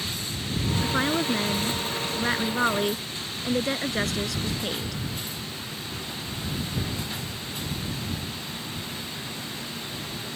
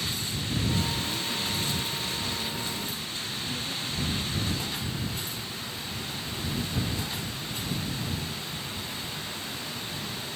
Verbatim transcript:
The fine was named Latin Volley, and the debt of justice was paid.